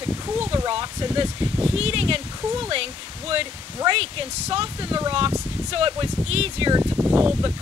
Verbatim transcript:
to cool the rocks, and this heating and cooling would break and soften the rocks so it was easier to pull the